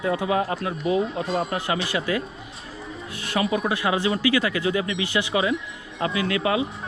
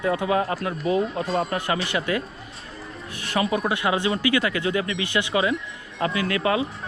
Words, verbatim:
অথবা আপনার বউ অথবা আপনার স্বামীর সাথে সম্পর্কটা সারা জীবন টিকে থাকে যদি আপনি বিশ্বাস করেন, আপনি নেপাল